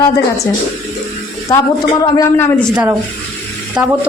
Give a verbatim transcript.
হাতে কাছে। তারপর তোমার আমি আমি নামিয়ে দিচ্ছি, দাঁড়াও। তারপর